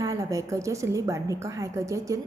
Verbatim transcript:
Hai là về cơ chế sinh lý bệnh thì có hai cơ chế chính.